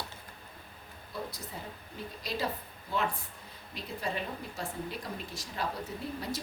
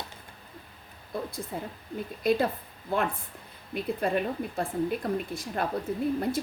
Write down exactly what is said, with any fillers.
చూసారా మీకు eight of wands మీకు త్వరలో మీ పర్సన్ నుండి కమ్యూనికేషన్ రాబోతుంది. మంచి